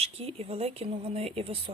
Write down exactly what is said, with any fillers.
важкі, і великі, ну вони і високі.